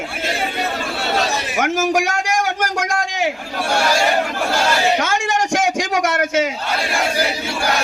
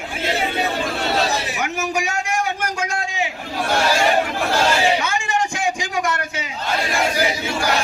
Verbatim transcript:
வன்மம் கொள்ளாதே வன்மம் கொள்ளாதே. ஸ்டாலின் அரசே, திமுக அரசே.